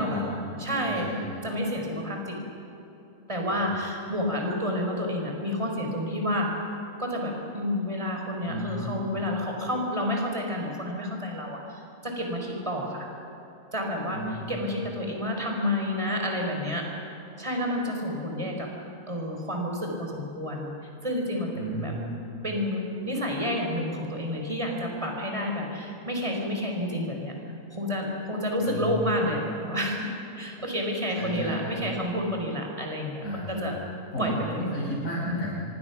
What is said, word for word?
ใช่จะไม่เสี่ยงสุขภาพจิตแต่ว่าหมวกอะรู้ตัวเลยว่าตัวเองอะมีข้อเสียตรงที่ว่าก็จะแบบอืมเวลาคนเนี้ยคือเขาเวลาเขาเข้าเราไม่เข้าใจกันหรือคนนั้นไม่เข้าใจเราอะจะเก็บมาคิดต่อค่ะจะแบบว่าอืมเก็บมาคิดกับตัวเองว่าทำไมนะอะไรแบบเนี้ยใช่แล้วมันจะส่งผลแย่กับเอ่อความรู้สึกพอสมควรซึ่งจริงๆมันเป็นแบบเป็นนิสัยแย่อย่างหนึ่งของตัวเองเลยที่อยากจะปรับให้ได้แบบไม่แคร์คือไม่แคร์จริงๆแบบเนี้ยคงจะคงจะรู้สึกโล่งมากเลยแบบว่าโอเคไม่แคร์คนนี้แล้วไม่แคร์คำพูดคนนี้แล้วอะไรอย่างเงี้ยอามันก็จะปล่อยไปเลย ผมเคยคิดมากเหมือนกัน